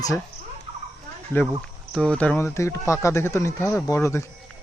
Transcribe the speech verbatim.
আছে লেবু, তো তার মধ্যে থেকে একটু পাকা দেখে তো নিতে হবে, বড় দেখে।